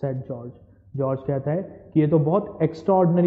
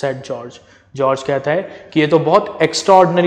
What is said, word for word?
said George. George कहता है कि ये तो बहुत एक्स्ट्राऑर्डिनरी